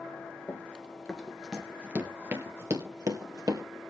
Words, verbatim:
(no speech)